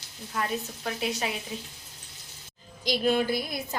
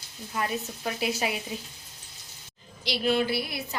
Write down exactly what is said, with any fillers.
ಭಾರಿ super taste ಆಗೈತ್ರಿ. ಈಗ ನೋಡ್ರಿ